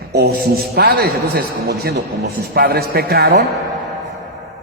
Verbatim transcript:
o sus padres. Entonces, como diciendo, como sus padres pecaron,